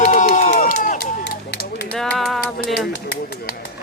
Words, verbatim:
Да, блин.